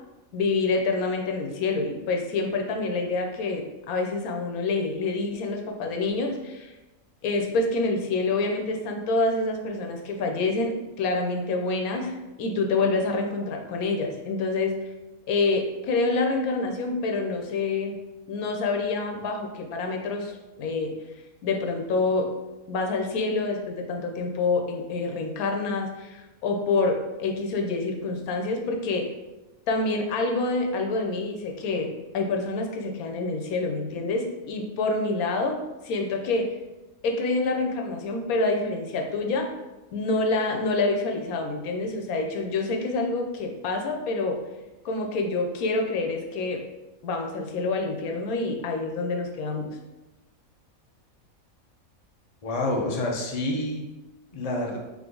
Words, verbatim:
vivir eternamente en el cielo. Y pues siempre también la idea que a veces a uno le, le dicen los papás de niños es pues que en el cielo obviamente están todas esas personas que fallecen, claramente buenas, y tú te vuelves a reencontrar con ellas. Entonces, eh, creo en la reencarnación, pero no sé, no sabría bajo qué parámetros eh, de pronto vas al cielo después de tanto tiempo eh, reencarnas, o por X o Y circunstancias, porque también algo de, algo de mí dice que hay personas que se quedan en el cielo, ¿me entiendes? Y por mi lado, siento que he creído en la reencarnación, pero a diferencia tuya, no la, no la he visualizado, ¿me entiendes? O sea, de hecho, yo sé que es algo que pasa, pero como que yo quiero creer es que vamos al cielo o al infierno y ahí es donde nos quedamos. Wow, o sea, sí, la